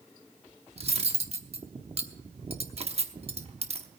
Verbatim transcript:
(no speech)